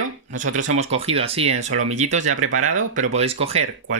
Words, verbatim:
Nosotros hemos cogido así en solomillitos ya preparado, pero podéis coger cualquier